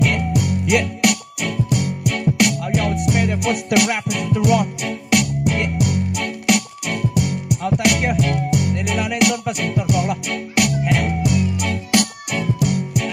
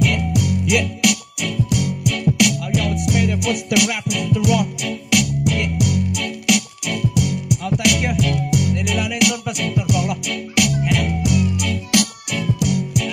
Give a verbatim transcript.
Yeah. Oh, yo, it's Smitty, what's the rappers with the rock? Yeah. Oh, thank you. Nililanin doon pa sa Victor Rolla.